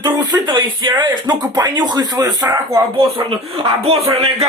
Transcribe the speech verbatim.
Трусы твои стираешь, ну-ка понюхай свою сраку обосранную, обосранная га...